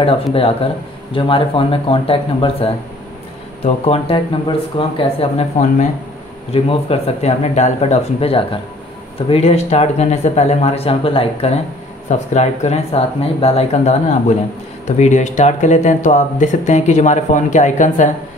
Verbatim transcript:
Option पे आकर जो हमारे फ़ोन में कॉन्टैक्ट नंबर्स है, तो कॉन्टैक्ट नंबर्स को हम कैसे अपने फ़ोन में रिमूव कर सकते हैं अपने डायल पैड ऑप्शन पे जाकर। तो वीडियो स्टार्ट करने से पहले हमारे चैनल को लाइक करें, सब्सक्राइब करें, साथ में ही बेल आइकन दबाना ना भूलें। तो वीडियो स्टार्ट कर लेते हैं। तो आप देख सकते हैं कि जो हमारे फ़ोन के आइकन्स हैं